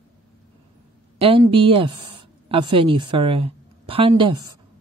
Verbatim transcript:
N B F Afenifere Pandef